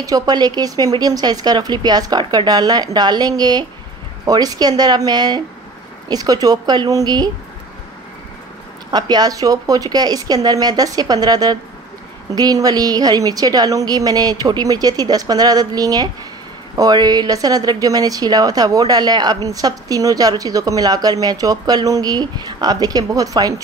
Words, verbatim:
Chopper लेके इसमें medium size का रफली प्याज काट कर डालना डाल लेंगे और इसके अंदर अब मैं इसको चॉप कर लूँगी। अब प्याज चॉप हो चुका है, इसके अंदर मैं दस से पंद्रह अदद ग्रीन वाली हरी मिर्चें डालूँगी। मैंने छोटी मिर्चें थी दस पंद्रह अदद ली हैं और लहसुन अदरक जो मैंने छीला हुआ था वो डाला है। अब इन सब तीनों चारों चीज़ों को मिलाकर मैं चॉप कर लूँगी। आप देखिए बहुत फाइन